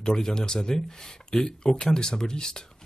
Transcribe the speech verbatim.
dans les dernières années, et aucun des symbolistes